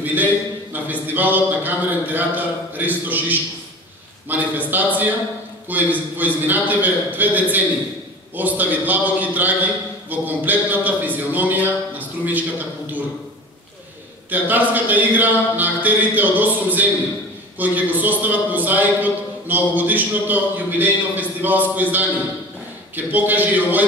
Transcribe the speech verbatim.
Юбилей на фестивалот на камерен театар Ристо Шишков. Манифестација која во изминативе две децении остави длабоки траги во комплетната физиономија на струмичката култура. Театарската игра на актерите од осум земји, кои ќе го состават мозаикот на овогодишното јубилејно фестивалско издание, ќе покаже овој